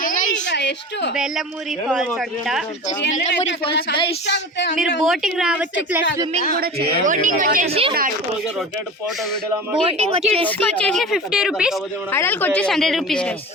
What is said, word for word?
బెల్లమూరి falls అంట. బెల్లమూరి falls guys మీరు boating రావచ్చు ప్లస్ స్విమ్మింగ్ కూడా చేయొచ్చు. బోటింగ్ వచ్చేసి బోటింగ్ వచ్చేసి వచ్చేసి ఫిఫ్టీ రూపీస్, అడల్ట్కి వచ్చేసి హండ్రెడ్ రూపీస్ గైస్.